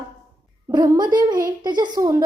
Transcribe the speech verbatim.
ब्रह्मदेव हे त्याच्या सौंदर्य